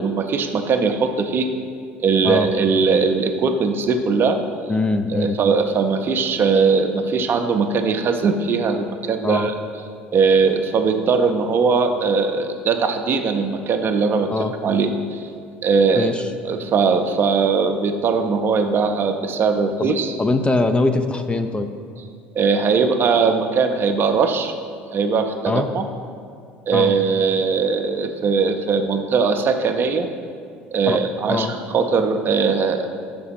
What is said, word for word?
ومفيش مكان يحط فيه اه الاكويبمنتس دي كلها. امم ف- فمفيش مفيش عنده مكان يخزن فيها المكان ده. اه آه، فبيضطر ان هو آه، ده تحديدا المكان اللي انا بتكلم اه عليه. ماشي. آه، ف- فبيضطر ان هو يبيعها بسعر طب رخيص. طب انت ناوي تفتح فين طيب؟ آه، هيبقى مكان، هيبقى رش، هيبقى في اه التجمع. اه آه، في في منطقة سكنية. اه آه، عشان اه خاطر آه،